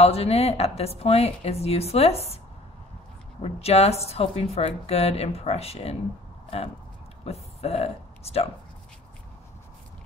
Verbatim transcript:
Indulging it at this point is useless. We're just hoping for a good impression um, with the stone.